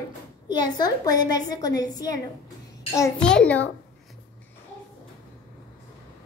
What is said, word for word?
y el sol puede verse con el cielo. El cielo